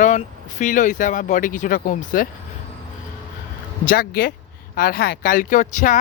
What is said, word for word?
কারণ ফিল হয়েছে আমার বডি কিছুটা কমছে। যাকগে, আর হ্যাঁ কালকে হচ্ছে